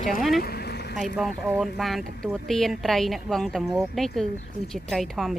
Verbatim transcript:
chẳng á nè hay bong ôn bànตัวเตียนไตรเนี่ยวังตะโมกได้คือคือจิตไตรทอม